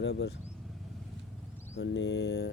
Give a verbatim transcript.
બરાબર. અને